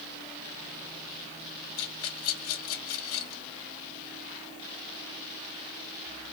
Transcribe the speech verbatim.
(no speech)